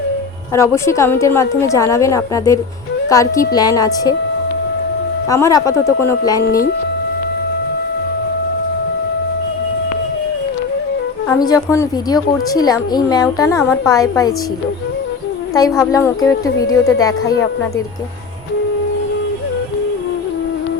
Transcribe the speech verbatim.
আর অবশ্যই কমেন্টের মাধ্যমে জানাবেন আপনাদের কার কী প্ল্যান আছে। আমার আপাতত কোনো প্ল্যান নেই। আমি যখন ভিডিও করছিলাম এই ম্যাওটা না আমার পায়ে পায়ে ছিল, তাই ভাবলাম ওকেও একটু ভিডিওতে দেখাই আপনাদেরকে।